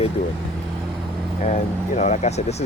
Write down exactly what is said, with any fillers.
doing. And, you know, like I said, this is